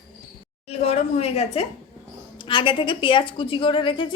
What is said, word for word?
তেল গরম হয়ে গেছে, আগে থেকে পেঁয়াজ কুচি করে রেখেছি,